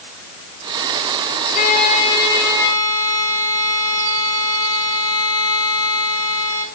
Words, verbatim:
(no speech)